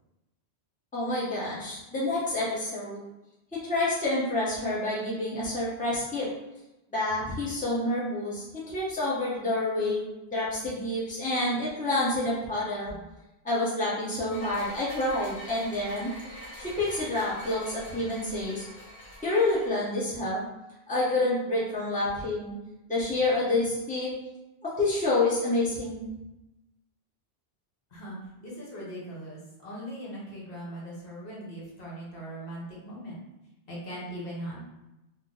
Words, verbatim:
Oh my gosh, the next episode, he tries to impress her by giving a surprise gift, but he's so nervous, he trips over the doorway, drops the gifts, and it lands in a puddle. I was laughing so hard I cried, and then she picks it up, looks at him, and says, "You really planned this, huh?" I couldn't breathe from laughing. The sheer audacity of this show is amazing. This is ridiculous. Only in a K drama does her wind lift turn into a romantic moment. I can't even hug.